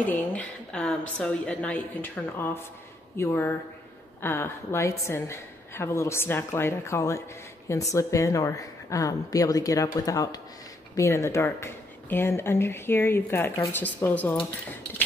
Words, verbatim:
Um, so at night you can turn off your uh, lights and have a little snack light, I call it. You can slip in or um, be able to get up without being in the dark. And under here you've got garbage disposal,